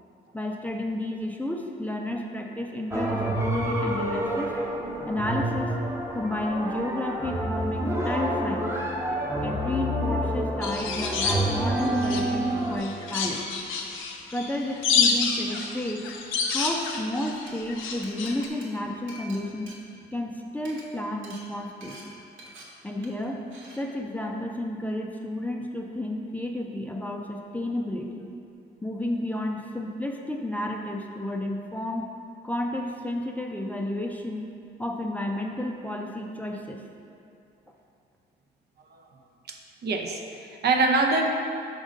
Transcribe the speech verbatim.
By studying these issues, learners practice interdisciplinary analysis, analysis combining geography, economics, and science. It reinforces the idea that modern learning requires balance. Qatar's experience illustrates how small states with limited natural conditions can still plan responsibly. And here, such examples encourage students to think creatively about sustainability, moving beyond simplistic narratives toward informed, context sensitive evaluation of environmental policy choices. Yes, and another